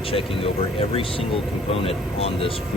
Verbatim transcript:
checking over every single component on this